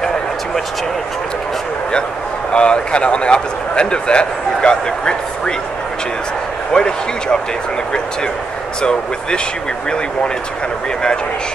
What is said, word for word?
Yeah, not too much change. Good looking shoe. Yeah. Uh, kind of on the opposite end of that, we've got the Grit three, which is quite a huge update from the Grit two. So with this shoe, we really wanted to kind of reimagine